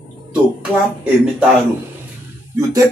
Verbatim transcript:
to clamp a metal rope. You take